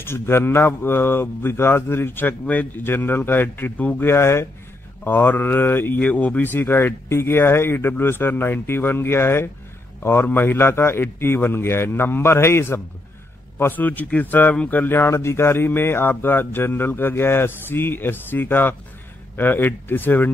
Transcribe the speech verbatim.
गन्ना विकास निरीक्षक में जनरल का बयासी गया है और ये ओबीसी का अस्सी गया है, ईडब्ल्यूएस का इक्यानवे गया है और महिला का इक्यासी गया है। नंबर है ये सब। पशु चिकित्सा एवं कल्याण अधिकारी में आपका जनरल का गया है अस्सी, एससी का सेवेंटी